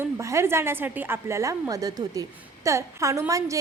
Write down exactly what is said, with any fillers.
बाहेर जाण्यासाठी आपल्याला मदत होते। तर हनुमान जयंती